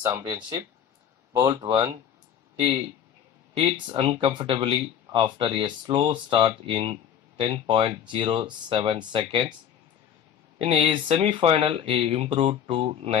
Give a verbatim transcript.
championship. Bolt one. He heats uncomfortably after a slow start in ten point zero seven seconds. In his semi-final, he improved to